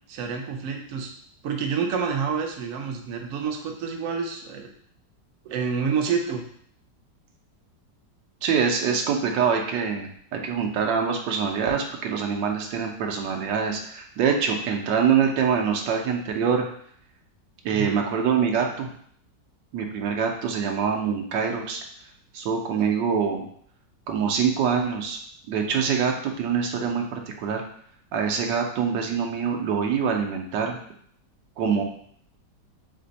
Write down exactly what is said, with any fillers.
se habrían conflictos, porque yo nunca he manejado eso, digamos, tener dos mascotas iguales eh, en un mismo sitio. Sí, es, es complicado, hay que, hay que juntar a ambas personalidades porque los animales tienen personalidades. De hecho, entrando en el tema de nostalgia anterior, eh, me acuerdo de mi gato. Mi primer gato se llamaba Munkairox. Estuvo conmigo como cinco años. De hecho, ese gato tiene una historia muy particular. A ese gato un vecino mío lo iba a alimentar como